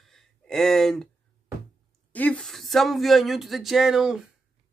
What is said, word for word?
And if some of you are new to the channel,